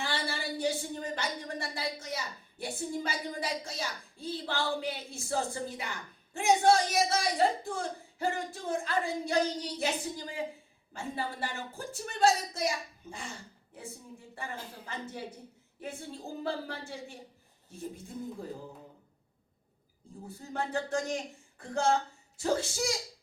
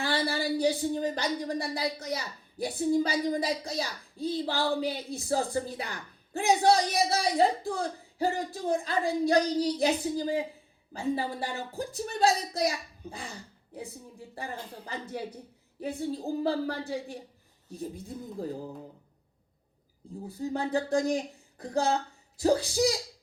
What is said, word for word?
아, 나는 예수님을 만지면 난 날 거야. 예수님 만지면 날 거야. 이 마음에 있었습니다. 그래서 얘가 열두 혈루증을 앓은 여인이 예수님을 만나면 나는 고침을 받을 거야. 아, 예수님 뒤 따라가서 만져야지. 예수님 옷만 만져야 돼. 이게 믿음인 거요. 이 옷을 만졌더니 그가 즉시